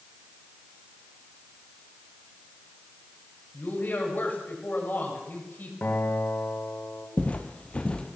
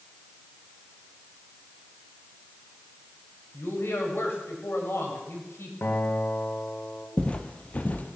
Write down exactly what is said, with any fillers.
You'll hear worse before long if you keep...